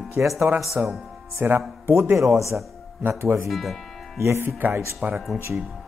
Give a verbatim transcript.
que esta oração será poderosa na tua vida e eficaz para contigo.